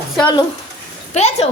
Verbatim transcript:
চলো পেয়েছো?